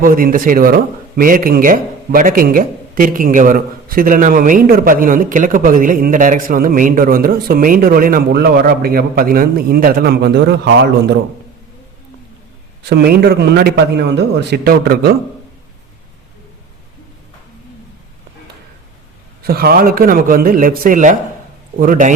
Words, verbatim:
பகுதி இந்த சைடு வரும், மேற்கு இங்கே, வடக்கு இங்கே, தெற்கு இங்கே வரும். ஸோ இதில் நம்ம மெயின் டோர் பார்த்தீங்கன்னா வந்து கிழக்கு பகுதியில் இந்த டைரக்ஷன் வந்து மெயின் டோர் வந்துடும். ஸோ மெயின் டோர் வழியாக நம்ம உள்ளே வரோம் அப்படிங்கிறப்ப பார்த்தீங்கன்னா வந்து இந்த இடத்துல நமக்கு வந்து ஒரு ஹால் வந்துடும். ஸோ மெயின் டோருக்கு முன்னாடி பார்த்தீங்கன்னா வந்து ஒரு சிட் அவுட் இருக்கும். ஸோ ஹாலுக்கு நமக்கு வந்து லெஃப்ட் சைடில் ஒரு டைனிங்